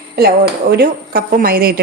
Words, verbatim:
അല്ല ഒരു കപ്പ് മൈദ ഇട്ടിട്ട്